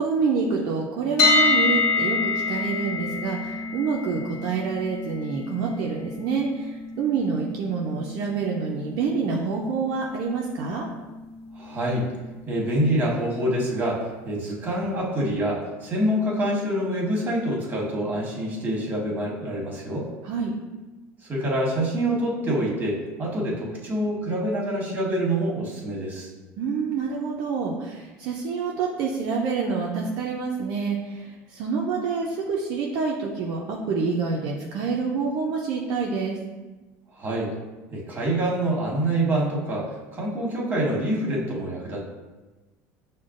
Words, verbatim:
海に行くと「これは何？」ってよく聞かれるんですが、うまく答えられずに困っているんですね。海の生き物を調べるのに便利な方法はありますか？はい、えー便利な方法ですが、えー図鑑アプリや専門家監修のウェブサイトを使うと安心して調べられますよ。はい。それから写真を撮っておいて、後で特徴を比べながら調べるのもおすすめです。うん、なるほど。写真を撮って調べるのは助かりますね。その場ですぐ知りたいときはアプリ以外で使える方法も知りたいです。はい、えー海岸の案内板とか観光協会のリーフレットも役立